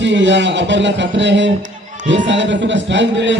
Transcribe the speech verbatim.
या अमरला खात्री आहे हे सांगत असताना स्ट्राईक दिले